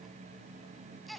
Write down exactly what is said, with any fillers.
(no speech)